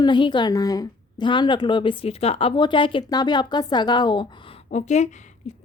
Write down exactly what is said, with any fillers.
नहीं करना है, ध्यान रख लो अब इस चीज़ का। अब वो चाहे कितना भी आपका सगा हो, ओके,